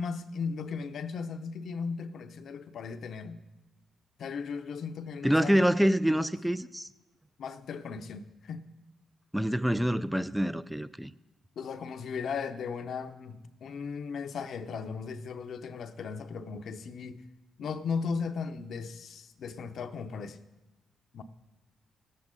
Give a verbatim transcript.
más, in- lo que me engancha bastante es que tiene más interconexión de lo que parece tener. O sea, yo, yo, yo siento que hay un ¿Tienes más que, tienes más mensaje, que dices? ¿Tienes más que, qué dices? más interconexión. Más interconexión de lo que parece tener, ok, ok. O sea, como si hubiera de, de buena un mensaje detrás. No sé si solo yo tengo la esperanza, pero como que sí, no, no todo sea tan des- desconectado como parece.